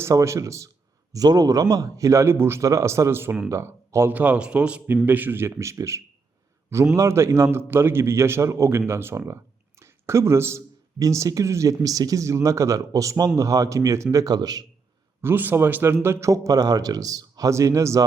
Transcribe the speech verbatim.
savaşırız. Zor olur ama hilali burçlara asarız sonunda. altı Ağustos bin beş yüz yetmiş bir. Rumlar da inandıkları gibi yaşar o günden sonra. Kıbrıs bin sekiz yüz yetmiş sekiz yılına kadar Osmanlı hakimiyetinde kalır. Rus savaşlarında çok para harcarız. Hazine zaten